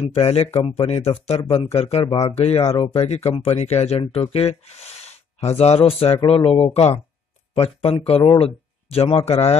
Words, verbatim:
पहले कंपनी दफ्तर बंद कर कर भाग गई। आरोप है कि कंपनी के एजेंटों के हजारों सैकड़ों लोगों का पचपन करोड़ जमा कराया